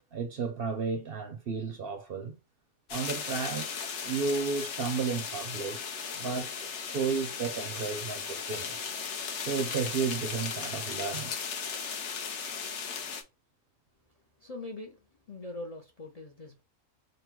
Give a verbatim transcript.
It's a private and feels awful. On the track, you stumble in public, but schools get encouragement to finish. So it's a huge different kind of learning. So maybe the role of sport is this